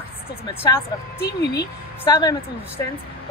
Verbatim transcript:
Tot en met zaterdag tien juni staan wij met onze stand